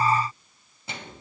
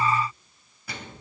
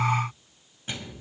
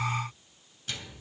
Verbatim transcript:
(no speech)